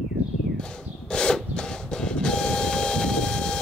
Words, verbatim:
(no speech)